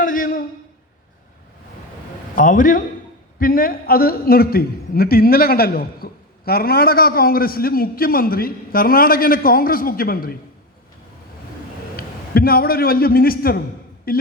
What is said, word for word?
ചെയ്യുന്നത്. അവർ പിന്നെ അത് നിർത്തി. എന്നിട്ട് ഇന്നലെ കണ്ടല്ലോ, കർണാടക കോൺഗ്രസിൽ മുഖ്യമന്ത്രി, കർണാടകയിലെ കോൺഗ്രസ് മുഖ്യമന്ത്രി, പിന്നെ അവിടെ ഒരു വലിയ മിനിസ്റ്ററും